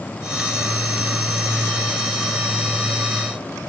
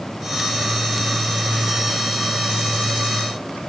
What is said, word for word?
(no speech)